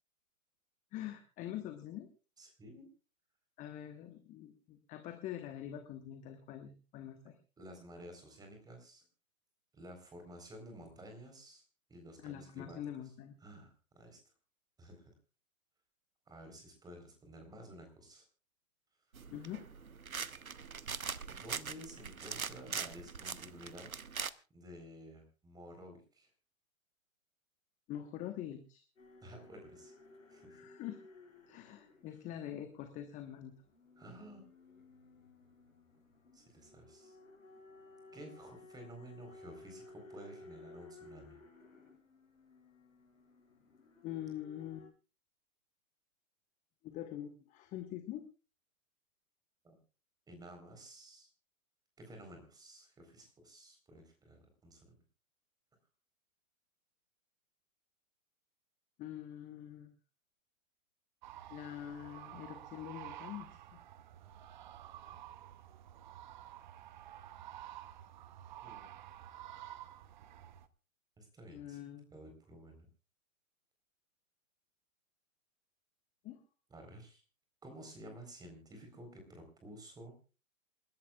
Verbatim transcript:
¿Hay más opciones? Sí. A ver, aparte de la deriva continental, ¿cuál, cuál más hay? Las mareas oceánicas, la formación de montañas y los Ah, la cambios formación de climáticos. montañas. Ah, ahí está. A ver si puedes responder más de una cosa. Ujú. ¿Dónde se encuentra la discontinuidad de Morovich? Mojorovich. Ah, bueno, es- Es la de Cortés Salmanto. Ah, sí le sabes. ¿Qué jo- fenómeno geofísico puede generar un tsunami? Mm, un terremoto. ¿Un sismo? Y nada más, ¿qué fenómenos geofísicos pueden generar un tsunami? Mm, la erupción de montañas. Está bien, sí, te Mm, la doy por buena. ¿eh? A ver, ¿cómo se llama el científico que propuso